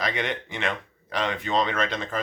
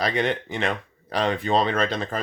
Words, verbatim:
I get it, you know. Uh, if you want me to write down the cards,